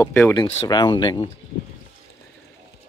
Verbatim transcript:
buildings surrounding